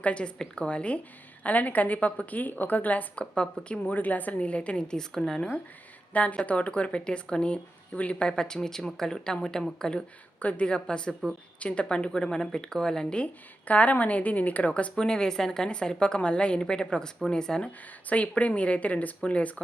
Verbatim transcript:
ముక్కలు చేసి పెట్టుకోవాలి. అలానే కందిపప్పుకి ఒక గ్లాస్ పప్పుకి మూడు గ్లాసుల నీళ్ళు అయితే నేను తీసుకున్నాను. దాంట్లో తోటకూర పెట్టేసుకొని ఉల్లిపాయ, పచ్చిమిర్చి ముక్కలు, టమోటా ముక్కలు, కొద్దిగా పసుపు, చింతపండు కూడా మనం పెట్టుకోవాలండి. కారం అనేది నేను ఇక్కడ ఒక స్పూనే వేసాను, కానీ సరిపోక మళ్ళీ ఎనిపేటప్పుడు ఒక స్పూన్ వేసాను. సో ఇప్పుడే మీరైతే రెండు స్పూన్లు వేసుకోండి.